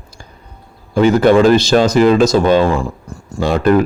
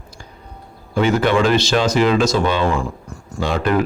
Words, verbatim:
അപ്പോൾ ഇത് കപടവിശ്വാസികളുടെ സ്വഭാവമാണ്. നാട്ടിൽ